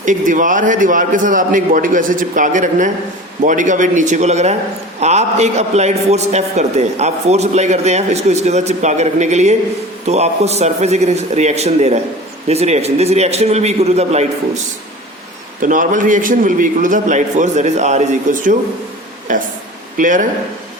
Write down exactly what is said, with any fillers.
एक दीवार है, दीवार के साथ आपने एक बॉडी को ऐसे चिपका के रखना है, बॉडी का वेट नीचे को लग रहा है, आप एक अप्लाइड फोर्स एफ करते हैं, आप फोर्स अप्लाई करते हैं एफ इसको इसके साथ चिपका के रखने के लिए, तो आपको सरफेस एक रिएक्शन दे रहा है, this reaction this reaction will be equal to the applied force, the normal reaction will be equal to the applied force, that is are is equal to F. Clear है?